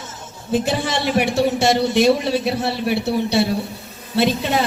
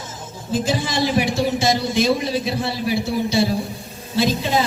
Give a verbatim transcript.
విగ్రహాలను పెడుతూ ఉంటారు, దేవుళ్ళ విగ్రహాలను పెడుతూ ఉంటారు. మరి ఇక్కడ